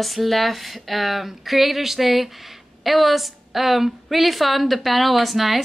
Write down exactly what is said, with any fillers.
left um, Creators Day. It was um, really fun. The panel was nice.